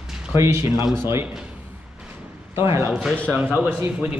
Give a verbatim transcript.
佢以前漏水，都係漏水。上手嘅師傅點